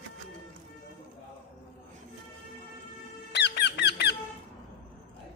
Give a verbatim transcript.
(no speech)